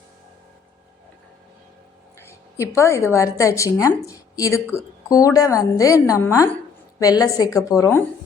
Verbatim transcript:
இப்போ இது வறுத்தாச்சுங்க. இது கூட வந்து நம்ம வெல்லம் சேர்க்க போகிறோம்.